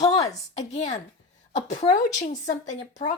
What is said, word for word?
pause again, approaching something approximately